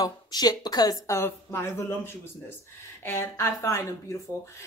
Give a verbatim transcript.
know, shit because of my voluptuousness. And I find them beautiful.